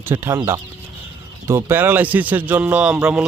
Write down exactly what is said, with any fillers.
হচ্ছে ঠান্ডা। তো প্যারালাইসিসের জন্য আমরা মূলত